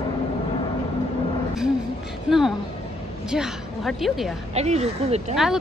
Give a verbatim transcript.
No, ja, wo hat die gea? अरे रुको बेटा।